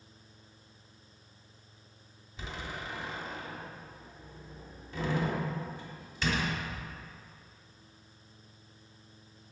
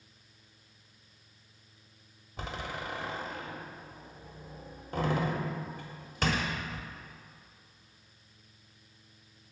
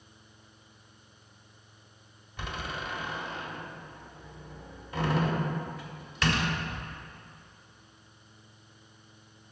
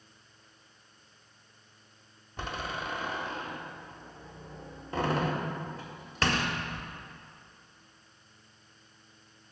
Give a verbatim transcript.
(no speech)